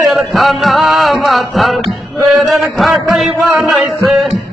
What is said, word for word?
খানা মাথার বেরেন খাকাই বানাইছে